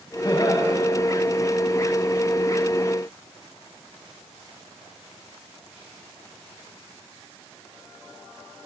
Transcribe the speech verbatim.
(no speech)